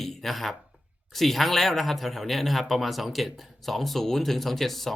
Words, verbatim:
นะครับสี่ครั้งแล้วนะครับแถวๆนี้นะครับประมาณสองเจ็ดสองศูนย์ถึงสองเจ็ดสอง